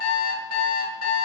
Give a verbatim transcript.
(no speech)